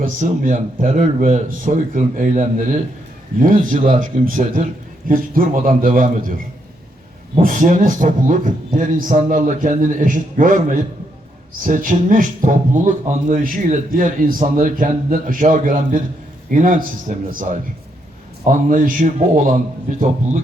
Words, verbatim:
sığmayan terör ve soykırım eylemleri yüz yılı aşkın bir süredir hiç durmadan devam ediyor. Bu Siyonist topluluk diğer insanlarla kendini eşit görmeyip seçilmiş topluluk anlayışıyla diğer insanları kendinden aşağı gören bir inanç sistemine sahip. Anlayışı bu olan bir topluluk